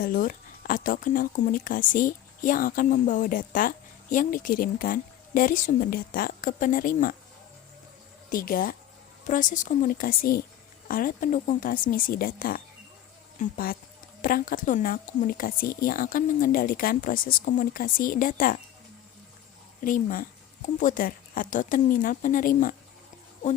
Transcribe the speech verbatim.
jalur atau kanal komunikasi yang akan membawa data yang dikirimkan dari sumber data ke penerima. tiga. Proses komunikasi, alat pendukung transmisi data. empat. Perangkat lunak komunikasi yang akan mengendalikan proses komunikasi data. lima. Komputer atau terminal penerima.